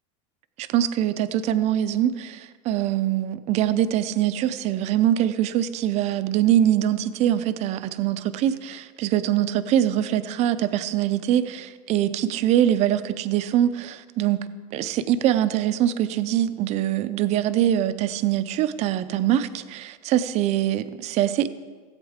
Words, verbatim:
Je pense que tu as totalement raison. Hem, garder ta signature, c'est vraiment quelque chose qui va donner une identité, en fait, à à ton entreprise, puisque ton entreprise reflètera ta personnalité et qui tu es, les valeurs que tu défends. Donc, c'est hyper intéressant ce que tu dis de de garder, heu, ta signature, ta ta marque. Ça, c'est c'est assez